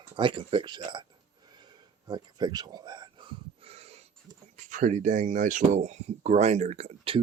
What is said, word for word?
I can fix that. I can fix all that. Pretty dang nice little grinder, two